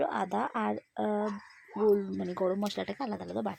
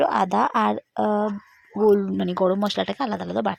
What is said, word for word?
আদা আর গোল মানে গরম মশলাটাকে আলাদা আলাদা বাট